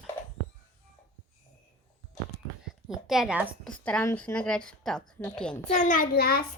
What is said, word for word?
Nie teraz, postaramy się nagrać tak, na pięć. Co na glas?